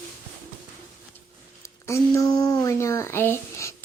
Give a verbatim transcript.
ano, ano, ay,